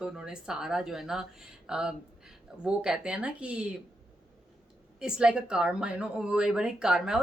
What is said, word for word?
तो उन्होंने सारा जो है ना आ, वो कहते हैं ना कि it's like a Karma, you know, वो बड़े कार्मा